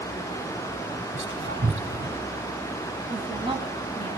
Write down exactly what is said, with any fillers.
If you're not